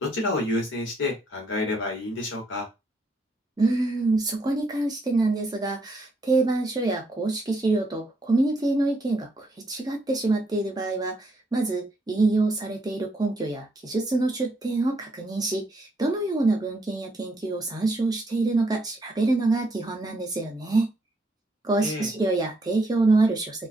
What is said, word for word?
どちらを優先して考えればいいんでしょうか？うーん、そこに関してなんですが、定番書や公式資料とコミュニティの意見が食い違ってしまっている場合は、まず引用されている根拠や記述の出典を確認し、どのような文献や研究を参照しているのか調べるのが基本なんですよね。公式資ええ。料や定評のある書籍